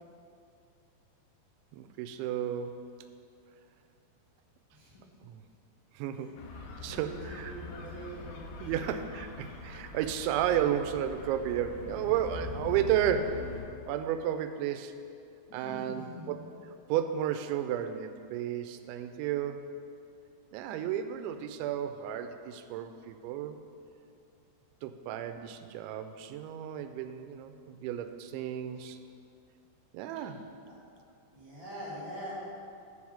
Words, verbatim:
cái sơ sơ yeah, I saw you almost another coffee here. Oh, waiter, one more coffee, please, and put put more sugar in it, please. Thank you. Yeah, you ever notice how hard it is for people to find these jobs? You know, I've been, you know, a lot of things. Yeah, Yeah, yeah.